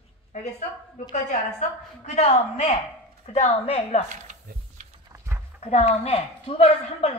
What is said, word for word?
알겠어? 여기까지 알았어? 그 다음에 그 다음에 일로 와. 네. 그 다음에 두 발에서 한 발로